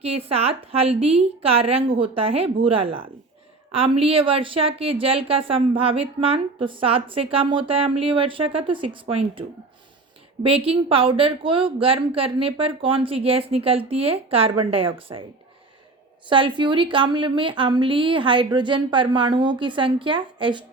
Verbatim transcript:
के साथ हल्दी का रंग होता है भूरा लाल। अम्लीय वर्षा के जल का संभावित मान तो सात से कम होता है अम्लीय वर्षा का, तो six point two. Baking powder को गर्म करने पर कौन सी गैस निकलती है? Carbon dioxide. सल्फ्यूरिक अम्ल में अम्लीय हाइड्रोजन परमाणुओं की संख्या एच